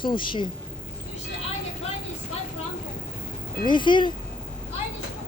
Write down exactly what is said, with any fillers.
Sushi. Sushi, eine kleine ist zwei Franken. Wie viel?